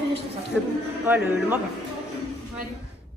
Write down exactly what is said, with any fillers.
Le, ouais, le, le mauve. Ouais.